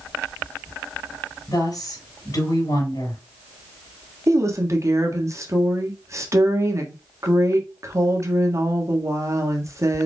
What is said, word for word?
Thus do we wonder. He listened to Garabin's story, stirring a great cauldron all the while, and said,